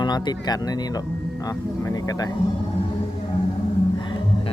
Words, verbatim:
นอนติดกันในนี้หรอกเนาะมันนี่ก็ได้